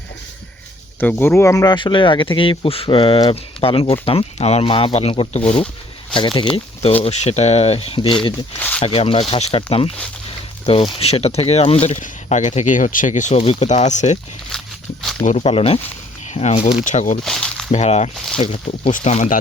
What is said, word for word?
তো গরু আমরা আসলে আগে থেকেই পুষ পালন করতাম, আমার মা পালন করতো গরু আগে থেকেই। তো সেটা দিয়ে আগে আমরা ঘাস কাটতাম, তো সেটা থেকে আমাদের আগে থেকেই হচ্ছে কিছু অভিজ্ঞতা আছে গরু পালনে। গরু, ছাগল, ভেড়া এগুলো পুষতো আমার দাদি।